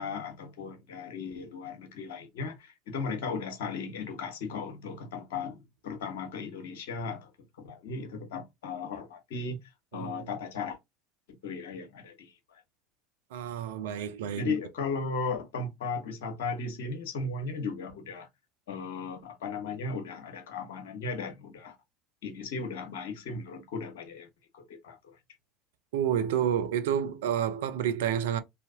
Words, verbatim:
ataupun dari luar negeri lainnya, itu mereka udah saling edukasi kok untuk ke tempat, terutama ke Indonesia ataupun ke Bali, itu tetap uh, hormati uh, tata cara itu ya yang ada di Bali. Oh, baik, baik. Jadi kalau tempat wisata di sini semuanya juga udah uh, apa namanya, udah ada keamanannya dan udah ini sih udah baik sih menurutku, udah banyak yang mengikuti peraturan. Oh, itu itu uh, apa berita yang sangat